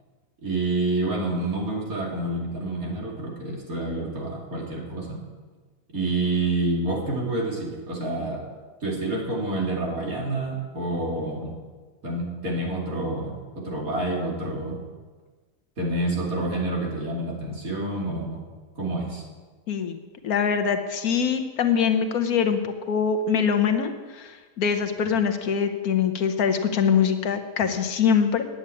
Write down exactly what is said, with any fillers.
Y bueno, no me gusta como limitarme a un género, creo que estoy abierto a cualquier cosa. ¿Y vos qué me puedes decir? O sea, ¿tu estilo es como el de Rabayana o ten- tenés otro, otro vibe, otro, tenés otro género que te llame la atención o cómo es? Sí, la verdad sí, también me considero un poco melómana, de esas personas que tienen que estar escuchando música casi siempre.